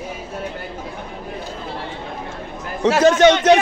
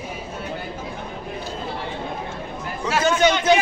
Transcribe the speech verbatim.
उत्कर्ष उत्कर्ष